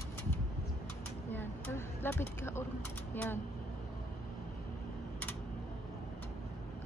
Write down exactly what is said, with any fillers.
Yan. Lapit ka, Orme. Yan.